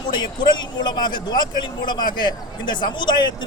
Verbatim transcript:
நம்முடைய குரலின் மூலமாக, துஆக்களின் மூலமாக இந்த சமுதாயத்திற்கு